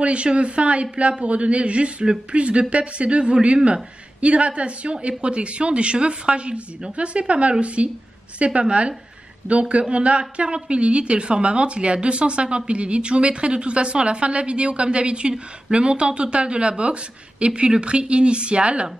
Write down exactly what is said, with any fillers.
Pour les cheveux fins et plats, pour redonner juste le plus de peps et de volume, hydratation et protection des cheveux fragilisés. Donc ça c'est pas mal aussi, c'est pas mal. Donc on a quarante millilitres et le format vente il est à deux cent cinquante millilitres. Je vous mettrai de toute façon à la fin de la vidéo comme d'habitude le montant total de la box et puis le prix initial.